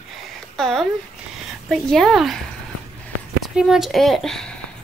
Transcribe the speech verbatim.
Um, but yeah, that's pretty much it.